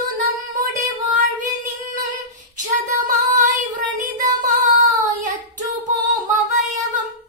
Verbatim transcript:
നമ്മുടെ വാഴ്വിൽ നിന്നും ക്ഷതമായി വ്രണിതമായി അറ്റുപോം അവയവം